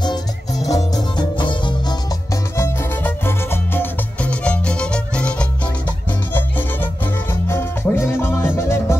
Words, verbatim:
Hoy